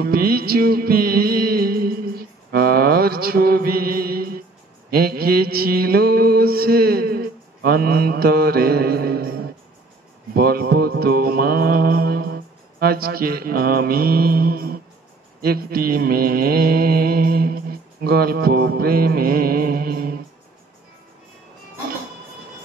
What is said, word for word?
চুপি চুপি আর ছবি এঁকেছিল সে অন্তরে, বলবো তোমায় আজকে আমি একটি মেয়ে গল্প প্রেমে।